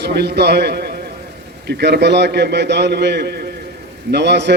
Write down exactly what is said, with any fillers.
मिलता है कि करबला के मैदान में नवासे